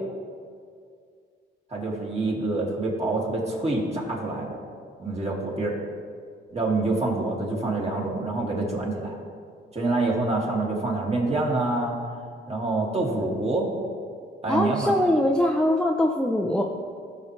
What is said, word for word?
它就是一个特别薄、特别脆炸出来的，我们这叫果篦儿。要不你就放果子，就放这两种，然后给它卷起来。卷起来以后呢，上面就放点面酱啊，然后豆腐乳。哎，啊，上回你们家还会放豆腐乳？